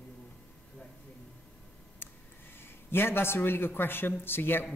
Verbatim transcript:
collecting? Yeah, that's a really good question. So yeah.